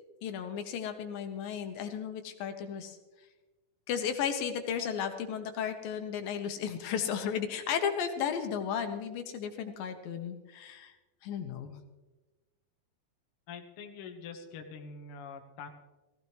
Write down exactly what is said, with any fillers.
you know, mixing up in my mind. I don't know which cartoon was. Because if I see that there's a love team on the cartoon, then I lose interest already. I don't know if that is the one. Maybe it's a different cartoon. I don't know. I think you're just getting uh,